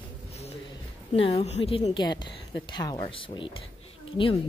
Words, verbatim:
No, we didn't get the tower suite. Can you imagine?